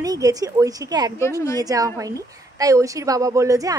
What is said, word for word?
গেছি, ঐশীকে একদমই নিয়ে যাওয়া হয়নি। তাই ঐশীর বাবা বললো যে